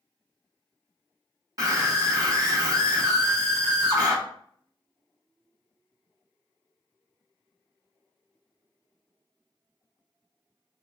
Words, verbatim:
(no speech)